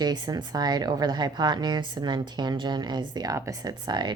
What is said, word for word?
adjacent side over the hypotenuse, and then tangent is the opposite side.